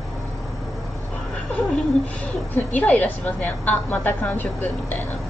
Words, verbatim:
イライラしません？あ、また完食みたいな。